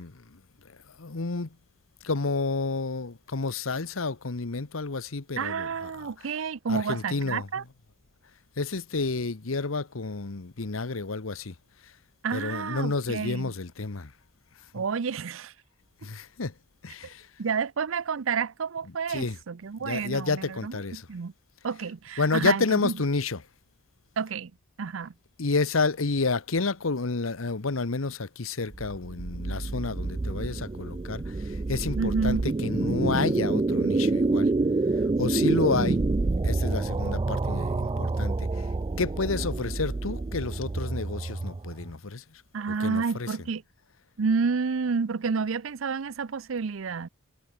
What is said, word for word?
un como, como salsa o condimento, algo así, pero Ah, ok, como argentino. guasacaca. Es este hierba con vinagre o algo así, pero no Ah, nos ok. desviemos del tema. Oye, ya después me contarás cómo fue Sí, eso. Qué ya, ya, bueno, ya me te alegró contaré eso. muchísimo. Ok, Bueno, ya ajá, tenemos entonces, tu nicho. ok, ajá, Y, esa, y aquí en la, col- en la- eh, bueno, al menos aquí cerca o en la zona donde te vayas a colocar, es ujú, importante que no haya otro nicho igual. O si lo hay, esta es la segunda parte importante. ¿Qué puedes ofrecer tú que los otros negocios no pueden ofrecer o que no ay, ofrecen? porque, mm, porque no había pensado en esa posibilidad.